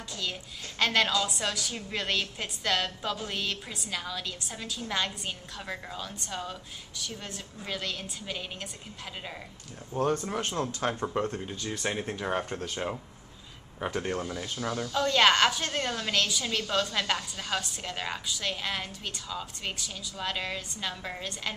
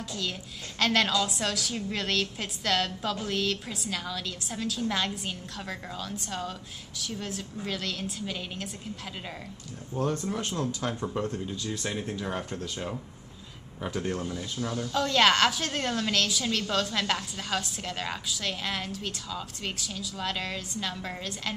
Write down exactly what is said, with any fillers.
lucky. And then also she really fits the bubbly personality of Seventeen magazine and CoverGirl, and so she was really intimidating as a competitor. Yeah. Well, it was an emotional time for both of you. Did you say anything to her after the show? Or after the elimination, rather? Oh, yeah. After the elimination, we both went back to the house together, actually, and we talked. We exchanged letters, numbers, and